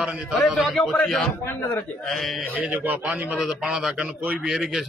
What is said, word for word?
हे जेको पानी मदद पाण था कनि कोई भी इरिगेशन